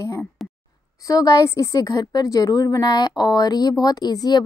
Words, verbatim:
हैं। So guys, इसे घर पर ज़रूर बनाएं और ये बहुत इजी है